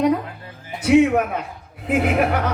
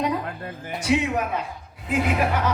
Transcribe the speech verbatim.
ಜೀವನ